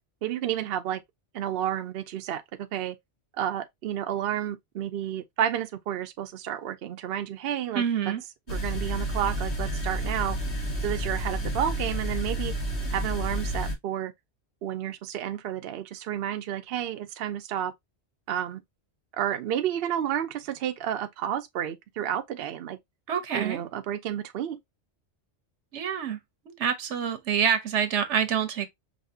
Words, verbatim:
Maybe you can even have, like, an alarm that you set, like, okay, uh, you know, alarm maybe five minutes before you're supposed to start working to remind you, "Hey, like, Mhm. let's we're gonna be on the clock, like, let's start now," so that you're ahead of the ball game, and then maybe have an alarm set for when you're supposed to end for the day, just to remind you, like, "Hey, it's time to stop." Um, or maybe even alarm just to take a a pause break throughout the day and, like, you Okay. know, a break in between. Yeah. Absolutely. Yeah, 'cause I don't I don't take